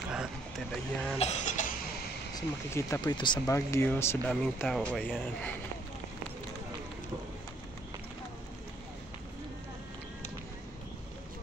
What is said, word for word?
Haunted, ayan. So makikita po ito sa Baguio, sa daming tao, ayan.